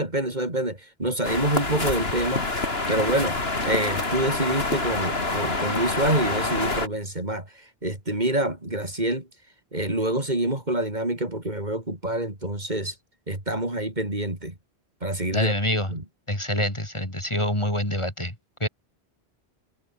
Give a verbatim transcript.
depende, eso depende. Nos salimos un poco del tema, pero bueno, eh, tú decidiste con, con, con Luis Suárez y yo decidí por Benzema. Este, mira, Graciel, eh, luego seguimos con la dinámica porque me voy a ocupar, entonces estamos ahí pendientes para seguir Dale, mi amigo. debatiendo. Excelente, excelente. Ha sido un muy buen debate.